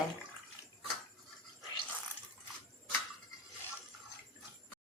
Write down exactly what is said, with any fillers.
(no speech)